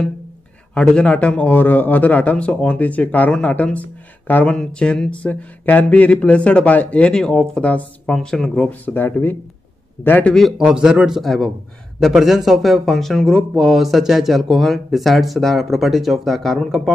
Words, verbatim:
hydrogen atom or uh, other atoms on these carbon atoms, carbon chains can be replaced by any of the functional groups that we that we observed above. The presence of a functional group uh, such as alcohol decides the properties of the carbon compound.